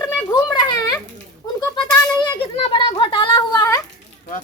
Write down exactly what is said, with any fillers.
में घूम रहे हैं, उनको पता नहीं है कितना बड़ा घोटाला हुआ है।